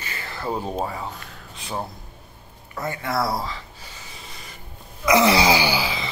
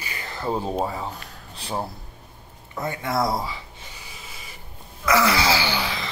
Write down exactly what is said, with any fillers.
a little while. So right now, uh,